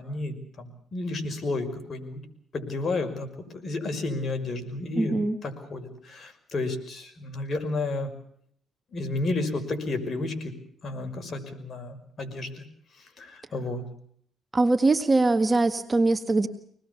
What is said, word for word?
Они там лишний слой какой-нибудь поддевают, да, под зе осеннюю одежду и Мгм. так ходят. То есть, наверное, изменились вот такие привычки, а, касательно одежды. Вот. А вот если взять то место, где